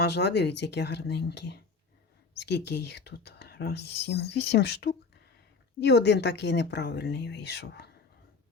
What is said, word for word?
Нажила, дивіться, які гарненькі. Скільки їх тут? Раз, сім, вісім штук. І один такий неправильний вийшов.